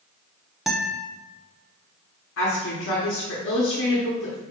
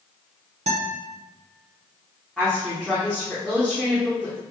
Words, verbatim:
Ask your druggist for illustrated booklets